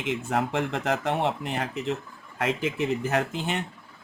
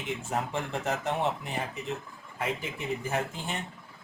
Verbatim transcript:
एक एग्जाम्पल बताता हूँ। अपने यहाँ के जो हाईटेक के विद्यार्थी हैं